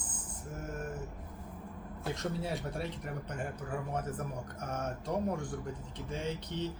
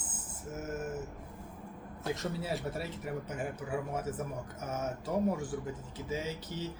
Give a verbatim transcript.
Якщо міняєш батарейки, треба перепрограмувати замок, а то можуть зробити тільки деякі